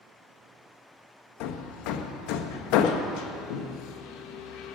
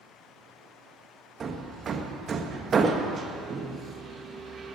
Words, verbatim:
(no speech)